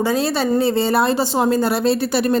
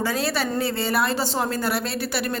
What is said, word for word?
ഉടനെ തന്നെ വേലായുധ സ്വാമി നിറവേറ്റി തരുമെന്ന്